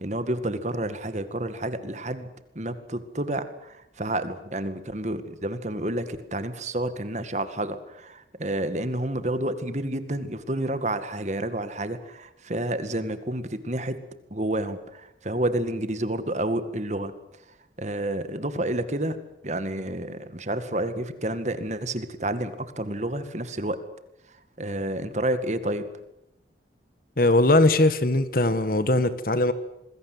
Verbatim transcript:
ان هو بيفضل يكرر الحاجه يكرر الحاجه لحد ما بتطبع في عقله. يعني كان بي... زمان كان بيقول لك التعليم في الصغر كان نقش على الحجر. آه، لان هم بياخدوا وقت كبير جدا يفضلوا يراجعوا على الحاجه يراجعوا على الحاجه، فزي ما يكون بتتنحت جواهم. فهو ده الانجليزي برضو او اللغه. آه، إضافة إلى كده يعني، مش عارف رأيك إيه في الكلام ده، الناس اللي بتتعلم أكتر من لغة في نفس الوقت. آه، أنت رأيك إيه طيب؟ آه، والله انا شايف ان انت موضوع انك تتعلم